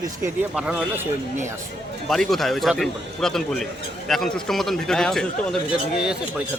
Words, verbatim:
পুলিশকে দিয়ে পাঠানো হলো, সে নিয়ে আসছে। বাড়ি কোথায়? ওই পুরাতন পল্লী। এখন সুষ্ঠু মতন ভিতরে ঢুকছে, সুষ্ঠু মতন ভিতরে ঢুকে গেছে পরীক্ষা।